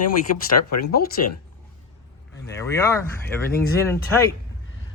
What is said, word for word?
And we can start putting bolts in. And there we are. Everything's in and tight.